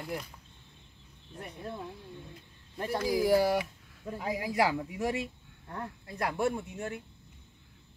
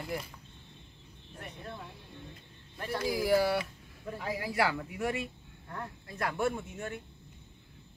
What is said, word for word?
Rẻ thôi mà. Mấy trăm thì uh, anh anh giảm một tí nữa đi. Hả? Anh giảm bớt một tí nữa đi.